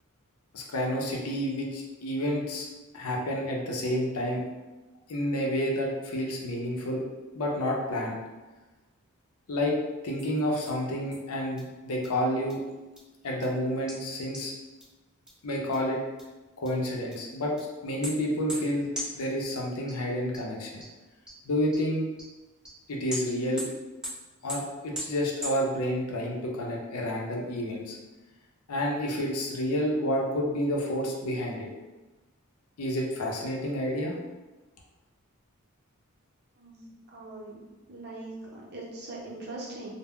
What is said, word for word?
synchronicity, which events happen at the same time in a way that feels meaningful but not planned. Like thinking of something and they call you at the moment, since may call it coincidence, but many people feel there is something hidden connection. Do you think it is real, or it's just our brain trying to connect a random events? And if it's real, what could be the force behind it? Is it fascinating idea? Um, uh, like uh, it's uh, interesting